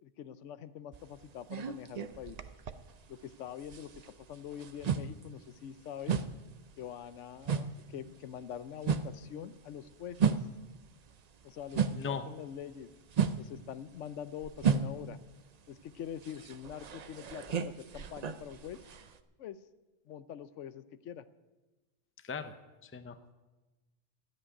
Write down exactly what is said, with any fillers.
que no son la gente más capacitada para manejar el país. Lo que estaba viendo, lo que está pasando hoy en día en México, no sé si sabes, que van a, que, que mandaron a votación a los jueces, o sea, a los que no. hacen las leyes, los están mandando a votación ahora. Entonces, ¿qué quiere decir? Si un narco tiene plata para hacer campaña para un juez, pues monta a los jueces que quiera. Claro, sí, no.